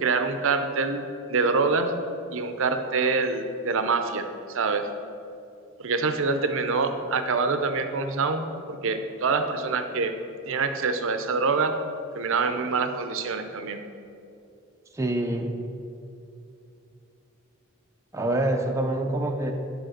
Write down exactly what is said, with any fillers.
crear un cártel de drogas y un cártel de la mafia, ¿sabes? Porque eso al final terminó acabando también con Sound, porque todas las personas que tienen acceso a esa droga terminaban en muy malas condiciones también. Sí. A ver, eso también como que